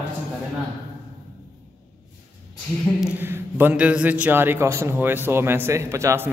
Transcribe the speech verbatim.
बनते से चार ही क्वेश्चन हुए सौ में से पचास में